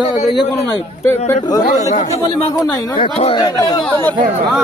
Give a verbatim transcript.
ये कोनो नहीं पेट्रोल बोली मांगो नहीं